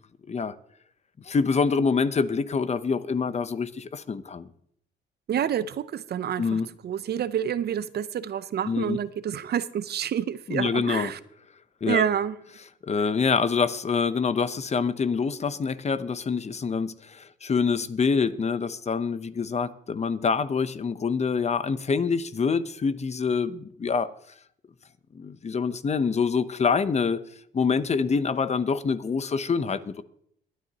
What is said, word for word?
ja, für besondere Momente, Blicke oder wie auch immer da so richtig öffnen kann. Ja, der Druck ist dann einfach zu Mhm. groß. Jeder will irgendwie das Beste draus machen und Mhm. dann geht es meistens schief, Ja, ja. genau. Ja. Ja. Äh, ja, also das äh, genau, du hast es ja mit dem Loslassen erklärt und das finde ich, ist 'n ganz schönes Bild, ne, dass dann, wie gesagt, man dadurch im Grunde, ja, empfänglich wird für diese, ja, wie soll man das nennen, so so kleine Momente, in denen aber dann doch 'ne große Schönheit mit